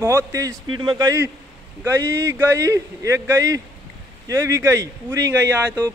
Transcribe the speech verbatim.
बहुत तेज स्पीड में गई गई गई एक गई, ये भी गई, पूरी गई आज तो।